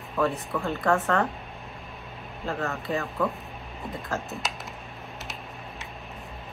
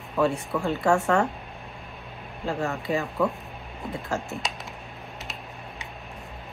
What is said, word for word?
और इसको हल्का सा लगा के आपको दिखाती हूँ।